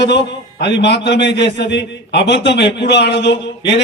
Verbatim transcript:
అది మాత్రమే చేస్తుంది, అబద్ధం ఎప్పుడు ఆడదు.